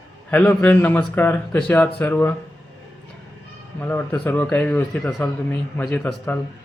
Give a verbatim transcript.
Hello friend, नमस्कार. कसे आहात सर्व? मला वाटतं सर्व काही व्यवस्थित असाल, तुम्ही मजेत असताल.